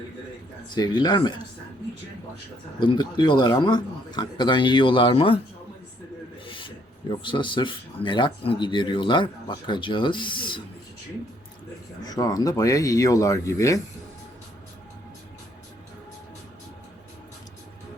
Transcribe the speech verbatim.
Sevdiler mi? Fındıklıyorlar ama hakikaten yiyorlar mı? Yoksa sırf merak mı gideriyorlar? Bakacağız. Şu anda bayağı yiyorlar gibi.